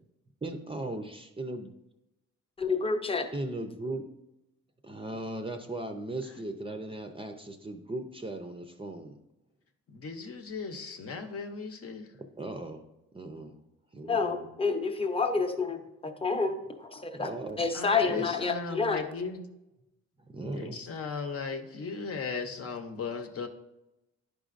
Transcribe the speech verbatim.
In oh in the in the group chat. In the group. Oh, that's why I missed it, because I didn't have access to group chat on this phone. Did you just snap at me, sis? Uh-oh. Uh-oh. No, and if you want me to snap, I can. It's Saya, not Young. Like you. It sounds like you had something bust up.